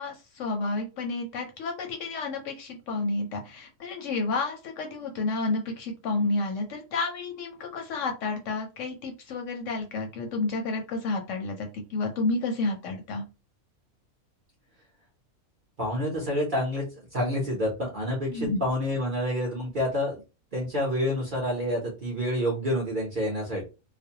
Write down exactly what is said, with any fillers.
अ, स्वाभाविकपणे येतात किंवा कधी-कधी अनपेक्षित पाहुणे येतात. तर जेव्हा असं कधी होतं ना, अनपेक्षित पाहुणे आलं, तर त्यावेळी नेमकं कसं हाताळता? काही टिप्स वगैरे द्याल का? किंवा तुमच्या घरात कसं हाताळलं जाते किंवा तुम्ही कसे हाताळता? पाहुणे तर सगळे चांगलेच चांगलेच येतात. पण अनपेक्षित हं. पाहुणे म्हणायला गेले तर मग ते आता त्यांच्या वेळेनुसार आले. आता ती वेळ योग्य नव्हती त्यांच्या येण्यासाठी.